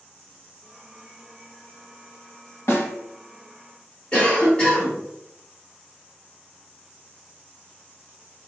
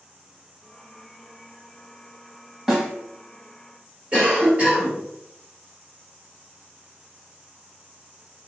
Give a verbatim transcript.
(no speech)